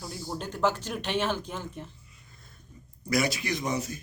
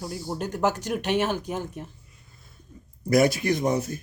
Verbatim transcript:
ਥੋੜੀ ਗੋਡੇ ਤੇ ਬਾਕੀ ਝਰੀਟਾਂ ਹੀ ਹਲਕੀਆਂ ਹਲਕੀਆਂ। ਵਿਆਹ 'ਚ ਕੀ ਸਮਾਨ ਸੀ?